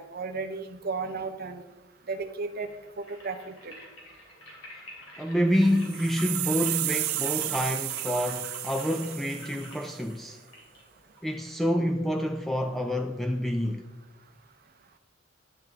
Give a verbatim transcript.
already gone out on dedicated photography trip. Uh, maybe we should both make more time for our creative pursuits. It's so important for our well being.